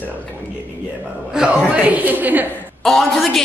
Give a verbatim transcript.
Said I was going gaming, yeah, by the way. Oh, on to the game.